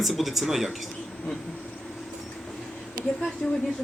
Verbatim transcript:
Це буде ціна-якість. Яка сьогодні